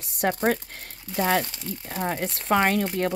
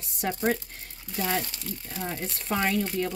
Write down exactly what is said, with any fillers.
separate, that uh, is fine. You'll be able